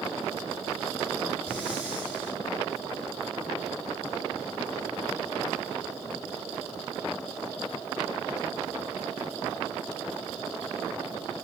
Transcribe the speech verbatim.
(no speech)